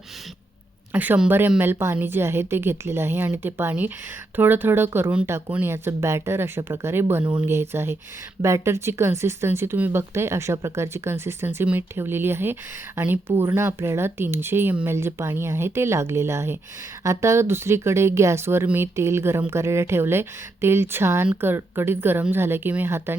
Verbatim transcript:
शंभर M L पाणी जे आहे ते घेतलेलं आहे आणि ते पाणी थोडं थोडं करून टाकून याचं बॅटर अशा प्रकारे बनवून घ्यायचं आहे. बॅटरची कन्सिस्टन्सी तुम्ही बघताय, अशा प्रकारची कन्सिस्टन्सी मी ठेवलेली आहे आणि पूर्ण आपल्याला तीनशे एम एल जे पाणी आहे ते लागलेलं आहे. आता दुसरीकडे गॅसवर मी तेल गरम करायला ठेवलं आहे. तेल छान कडकडीत गरम झालं की मी हाताने